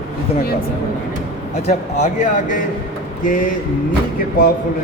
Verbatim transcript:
इतना अच्छा आगे आगे के नी के पावरफुल